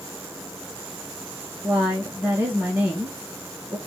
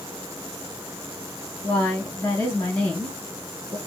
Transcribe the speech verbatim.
Why, that is my name.